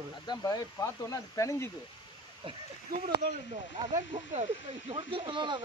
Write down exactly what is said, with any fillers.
அதான் பாய் பார்த்தோன்னா அது பிணைஞ்சுது கூப்பிடுறதோட இல்லை அதான் கூப்பிட்டேன்